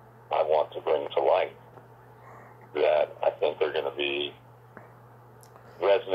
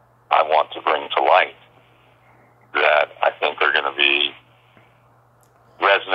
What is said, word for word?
I want to bring to light that I think are going to be resonant